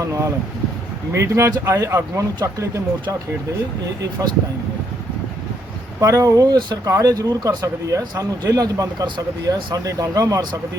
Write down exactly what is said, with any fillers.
ਨਾਲ ਮੀਟਿੰਗਾਂ 'ਚ ਆਏ ਆਗੂਆਂ ਨੂੰ ਚੱਕ ਲੈ ਕੇ ਮੋਰਚਾ ਖੇਡਦੇ ਇਹ ਇਹ ਫਸਟ ਟਾਈਮ ਹੈ। ਪਰ ਉਹ ਸਰਕਾਰ ਇਹ ਜ਼ਰੂਰ ਕਰ ਸਕਦੀ ਹੈ, ਸਾਨੂੰ ਜੇਲ੍ਹਾਂ 'ਚ ਬੰਦ ਕਰ ਸਕਦੀ ਹੈ, ਸਾਡੇ ਡਾਂਗਾ ਮਾਰ ਸਕਦੀ